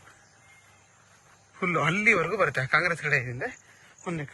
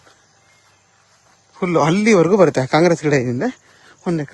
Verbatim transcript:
full ಅಲ್ಲಿವರೆಗೂ ಬರುತ್ತೆ ಕಾಂಗ್ರೆಸ್ ಕಡೆಯಿಂದ ಮೊನ್ನೆ